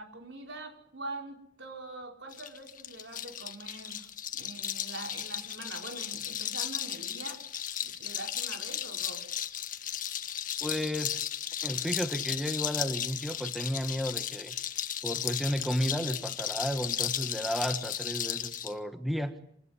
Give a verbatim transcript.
La comida, ¿cuánto, ¿cuántas veces le das de comer en la, en la semana? Bueno, empezando en el día, ¿le das una vez o dos? Pues, fíjate que yo igual al inicio pues tenía miedo de que por cuestión de comida les pasara algo, entonces le daba hasta tres veces por día.